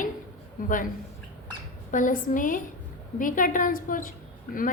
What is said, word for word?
one, plus में B का transpose